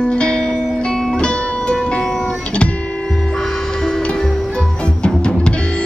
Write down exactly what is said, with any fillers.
(no speech)